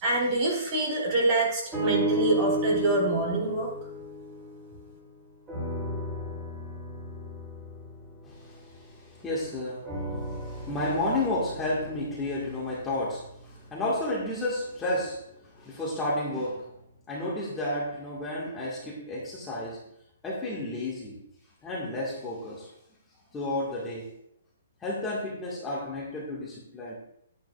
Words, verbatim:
And do you feel relaxed mentally after your morning walk? Yes, uh, my morning walks help me clear, you know, my thoughts and also reduces stress before starting work. I notice that, you know, when I skip exercise, I feel lazy and less focused throughout the day. Health and fitness are connected to discipline,